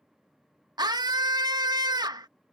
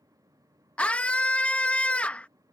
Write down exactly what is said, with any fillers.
(no speech)